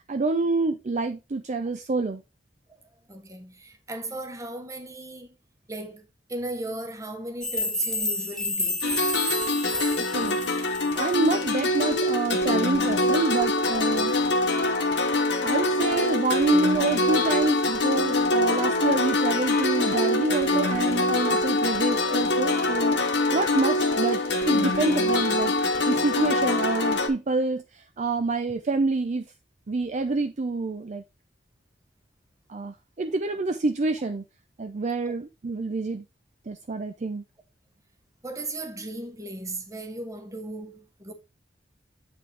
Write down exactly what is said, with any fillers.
I don't like to travel solo. Okay. And for how many, like in a year, how many trips you usually take? Okay. I'm not that much uh, traveling person, but uh, I would say one or two times because uh, last year we traveled to Delhi also and Arunachal Pradesh also. So not much, but it depends upon like the situation or people, uh, my family. If we agree to like, uh, it depends upon the situation, like where we will visit. That's what I think. What is your dream place where you want to go?